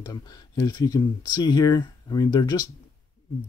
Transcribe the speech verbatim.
them. If you can see here, I mean, they're just